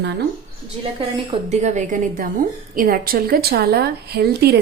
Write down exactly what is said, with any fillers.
జీలకర్రని కొద్దిగా వేగనిద్దాము. ఇది యాక్చువల్గా చాలా హెల్తీ